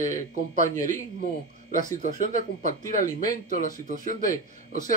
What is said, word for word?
eh, compañerismo, la situación de compartir alimentos, la situación de, o sea,